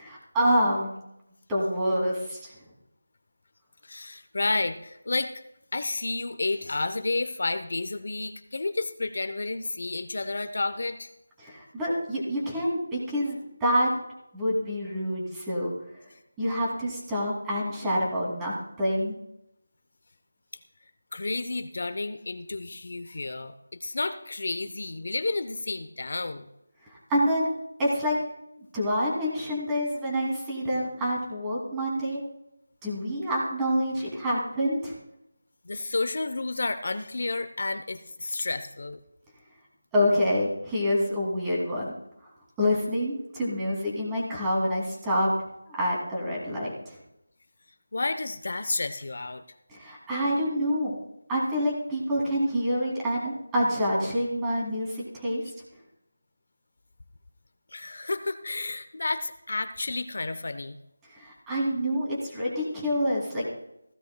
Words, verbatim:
Ah, the worst. Right. Like, I see you eight hours a day, five days a week. Can we just pretend we didn't see each other at Target? But you, you can't because that would be rude. So you have to stop and chat about nothing. Crazy running into you here. It's not crazy. We live in the same town. And then it's like, do I mention this when I see them at work Monday? Do we acknowledge it happened? The social rules are unclear and it's stressful. Okay, here's a weird one. Listening to music in my car when I stopped at a red light. Why does that stress you out? I don't know. I feel like people can hear it and are judging my music taste. That's actually kind of funny. I know it's ridiculous. Like,